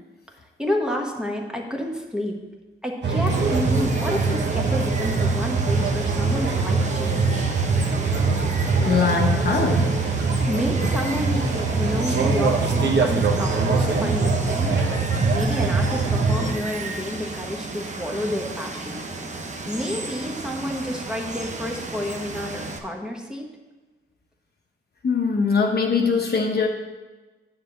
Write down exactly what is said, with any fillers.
You know, last night I couldn't sleep. I kept thinking, what if this kept us become the one place where someone's life changed? Like how? Maybe someone who knows the doctor becomes doctor or find a friend. Maybe an artist perform here and gain the courage to follow their passion. Maybe someone just write their first poem in our corner seat. Hmm, or maybe two strangers